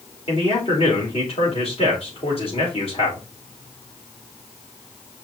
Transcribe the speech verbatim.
In the afternoon he turned his steps towards his nephew's house.